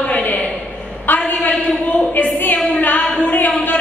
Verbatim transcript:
Argi baitugu ez diegula gure ondoren